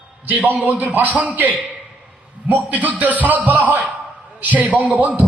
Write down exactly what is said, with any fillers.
যে বঙ্গবন্ধুর ভাষণকে মুক্তিযুদ্ধের সনদ বলা হয়, সেই বঙ্গবন্ধু